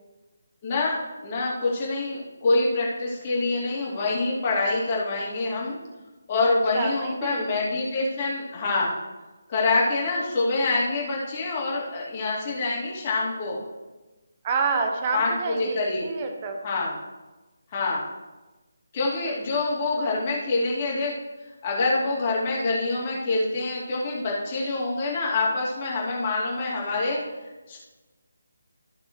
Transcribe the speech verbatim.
ना ना कुछ नहीं, कोई प्रैक्टिस के लिए नहीं, वहीं पढ़ाई करवाएंगे हम। और अच्छा, वहीं वहीं उनका पे? मेडिटेशन, हाँ, करा के ना सुबह आएंगे बच्चे और यहाँ से जाएंगे शाम को आ शाम को पाँच बजे जाएंगे इतनी करीब। देर तक? हाँ हाँ, क्योंकि जो वो घर में खेलेंगे, देख, अगर वो घर में गलियों में खेलते हैं, क्योंकि बच्चे जो होंगे ना आपस में, हमें मालूम है हमारे